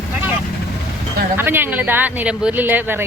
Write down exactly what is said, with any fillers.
അപ്പൊ ഞങ്ങളിതാ നിലമ്പൂരിലെ